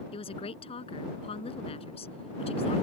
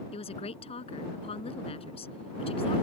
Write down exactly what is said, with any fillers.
He was a great talker upon little matters, which exactly